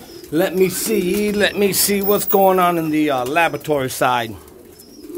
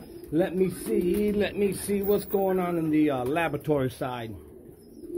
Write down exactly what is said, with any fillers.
Let me see, let me see what's going on in the uh, laboratory side.